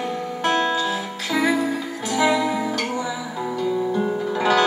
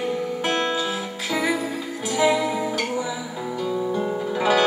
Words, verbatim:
(no speech)